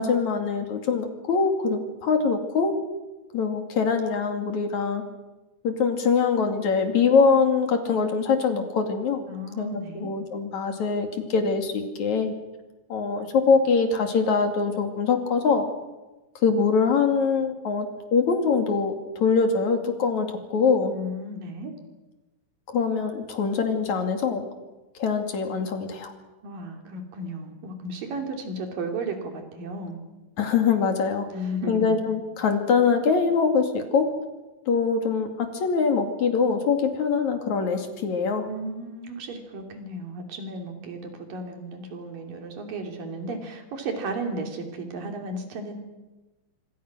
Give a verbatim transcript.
다진 마늘도 좀 넣고 그리고 파도 넣고 그리고 계란이랑 물이랑 그리고 좀 중요한 건 이제 미원 같은 걸 좀 살짝 넣거든요. 그래 아 네. 가지고 좀 맛을 깊게 낼 수 있게 어 소고기 다시다도 조금 섞어서 그 물을 한 어 오 분 정도 돌려줘요, 뚜껑을 덮고. 음 네. 그러면 전자레인지 안에서 계란찜이 완성이 돼요. 와 그렇군요. 와 그럼 시간도 진짜 덜 걸릴 것 같아요. 맞아요. 굉장히 좀 간단하게 해 먹을 수 있고 또 좀 아침에 먹기도 속이 편안한 그런 레시피예요. 음 확실히 그렇겠네요. 아침에 먹기에도 부담이 없는 좋은 메뉴를 소개해 주셨는데 혹시 다른 레시피도 하나만 추천해